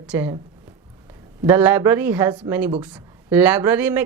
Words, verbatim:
बच्चे हैं। The library has many books, library में